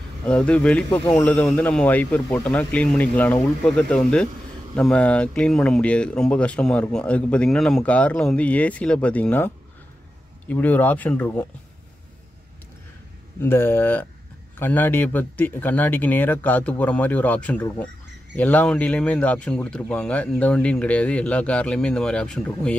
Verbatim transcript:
அதாவது வெளிப்பக்கம் உள்ளதை வந்து நம்ம வைப்பர் போட்டோன்னா க்ளீன் பண்ணிக்கலாம். ஆனால் உள்பக்கத்தை வந்து நம்ம க்ளீன் பண்ண முடியாது, ரொம்ப கஷ்டமாக இருக்கும். அதுக்கு பார்த்திங்கன்னா நம்ம காரில் வந்து ஏசியில் பார்த்திங்கன்னா இப்படி ஒரு ஆப்ஷன் இருக்கும். இந்த கண்ணாடியை பற்றி கண்ணாடிக்கு நேராக காற்று போகிற மாதிரி ஒரு ஆப்ஷன் இருக்கும். எல்லா வண்டியிலையுமே இந்த ஆப்ஷன் கொடுத்துருப்பாங்க, இந்த வண்டின்னு கிடையாது, எல்லா கார்லேயுமே இந்த மாதிரி ஆப்ஷன் இருக்கும்.